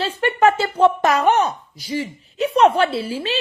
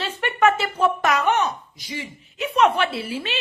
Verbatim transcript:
respecte pas tes propres parents, Jude. Il faut avoir des limites.